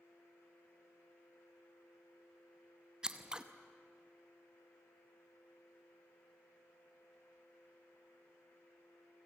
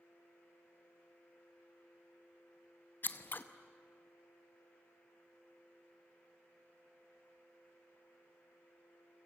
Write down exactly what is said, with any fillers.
(no speech)